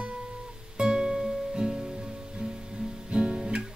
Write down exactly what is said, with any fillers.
(no speech)